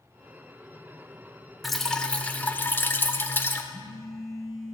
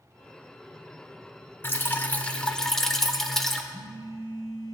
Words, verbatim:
(no speech)